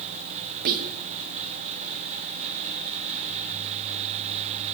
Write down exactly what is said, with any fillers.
B.